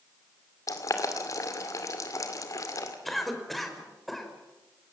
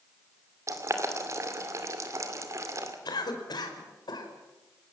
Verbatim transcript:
(no speech)